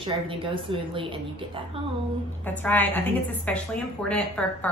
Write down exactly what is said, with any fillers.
sure everything goes smoothly and you get that home. That's right. I think it's especially important for